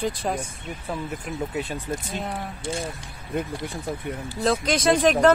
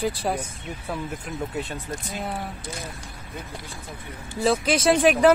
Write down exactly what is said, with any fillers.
Rich us. Yes, with some different locations. Let's see. Yeah. Yeah, great locations out here. Locations एकदम